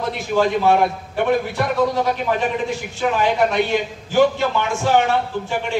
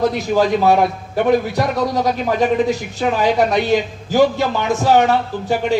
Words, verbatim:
शिवाजी महाराज. त्यामुळे विचार करू नका की माझ्याकडे ते शिक्षण आहे का नाहीये. योग्य माणसं आणा तुमच्याकडे.